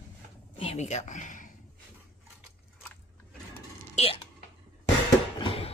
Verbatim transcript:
There we go. Yeah.